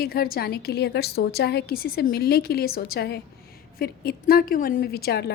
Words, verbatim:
घर जाने के लिए अगर सोचा है, किसी से मिलने के लिए सोचा है, फिर इतना क्यों मन में विचार ला